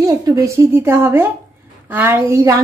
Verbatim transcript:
একটু বেশি দিতে হবে। আর এই